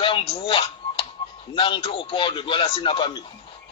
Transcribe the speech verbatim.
Mvua nang to opo de dola sinapami